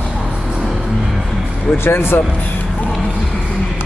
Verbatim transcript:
which ends up